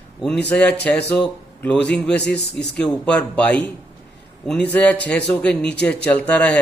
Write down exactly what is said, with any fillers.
उन्नीस हजार छह सौ क्लोजिंग बेसिस, इसके ऊपर बाई, उन्नीस हजार छह सौ के नीचे चलता रहे